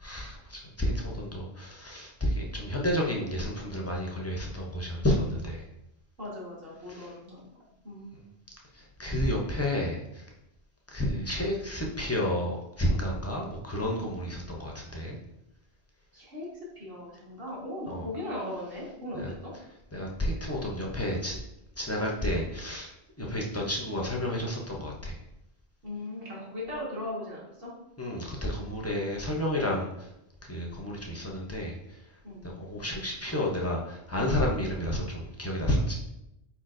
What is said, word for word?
테이트 모던도 되게 좀 현대적인 예술품들 많이 걸려 있었던 곳이었는데 맞아, 맞아. 모던한 거. 음. 그 옆에 그 셰익스피어 생가인가 뭐 그런 건물이 있었던 것 같은데. 셰익스피어 생가? 어, 나 어, 거기는 안 가봤네. 거긴 어디 내가, 있어? 내가 테이트 모던 옆에 지, 지나갈 때 옆에 있던 친구가 설명해 줬었던 것 같아. 음, 아, 거기 따로 들어가 보진 않았어? 음, 겉에 건물에 설명이랑 그 건물이 좀 있었는데 음. 내가 오 셰익스피어 내가 아는 사람 이름이라서 좀 기억이 났었지.